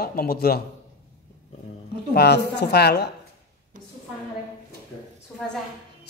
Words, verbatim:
và một giường và sofa nữa. Sofa đây. Okay. Sofa ra.